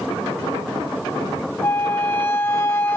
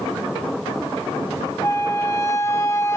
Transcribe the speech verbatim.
(no speech)